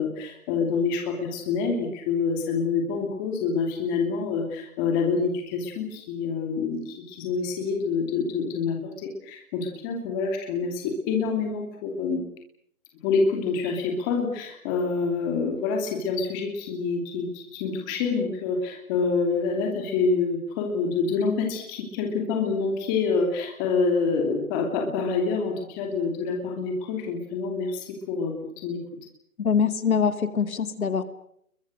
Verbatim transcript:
heu, dans mes choix personnels et que, heu, ça ne remet pas en cause, ben, finalement, heu heu, la bonne éducation qui, hem, qui qu'ils ont essayé de de de de m'apporter. En tout cas, enfin voilà, je te remercie énormément pour, hem, pour l'écoute dont tu as fait preuve. Heu, voilà, c'était un sujet qui qui qui qui me touchait donc heu heu, là là, tu as fait, heu, preuve de de l'empathie qui quelque part me manquait, heu heu, pa pa par ailleurs en tout cas de de la part de mes proches donc vraiment merci pour, heu, pour ton écoute. Bah, merci de m'avoir fait confiance et d'avoir